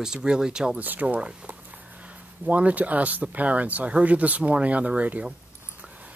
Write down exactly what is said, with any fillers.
to really tell the story. Wanted to ask the parents, I heard it this morning on the radio,